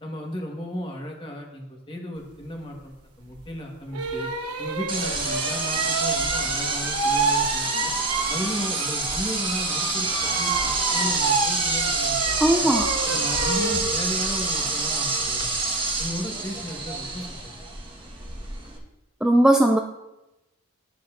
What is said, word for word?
நம்ம வந்து ரொம்பவும் அழகா நீங்க செய்த ஒரு சின்ன மாற்றம் அந்த முட்டையில ஆரம்பிச்சு, உங்க வீட்ல நடந்த எல்லா மாற்றத்தையும் ரொம்ப அழகாவும், தெளிவாவும் சொன்னீங்க. அதுவும் ஒரு சமையல்னா மருத்துவ பத்தி அவ்வளோ நான் பேசவே நினைச்சேன். ஆமா. அது நான் ரொம்பவும் தேவையான ஒரு விஷயமா நான் கருதுறேன். உங்களோட பேசினதுல ரொம்ப சந்தோஷம். ரொம்ப சந்தோ